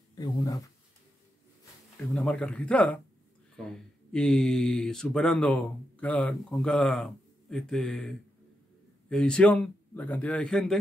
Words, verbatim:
es una, es una marca registrada. ¿Cómo? Y superando cada, con cada este, edición la cantidad de gente.